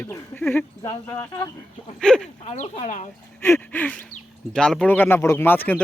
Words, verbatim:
জাল পড়ুক আর না পড়ুক মাছ কিন্তু